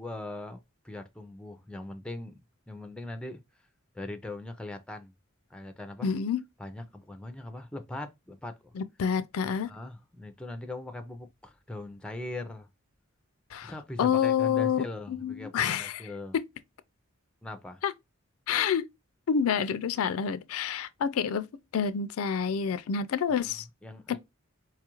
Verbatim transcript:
Wah, biar tumbuh, yang penting yang penting nanti dari daunnya kelihatan kelihatan apa, Mhm. banyak bukan banyak apa, lebat lebat kok. Lebat, heeh. Heeh, nah itu nanti kamu pakai pupuk daun cair. Bisa bisa pakai Oh. Gandasil, pakai pupuk Gandasil. Kenapa? Enggak dulu, salah berarti. Oke, pupuk daun cair. Nah, terus Heeh, yang ke